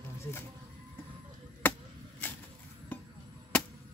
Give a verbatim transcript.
这几个。